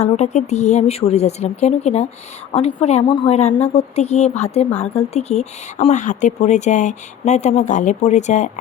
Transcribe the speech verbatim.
আলুটাকে দিয়ে আমি সরে যাচ্ছিলাম, কেন কি না অনেক পর এমন হয় রান্না করতে গিয়ে ভাতের মার গালতে গিয়ে আমার হাতে পড়ে যায়, নয়তো আমার গালে পড়ে যায়।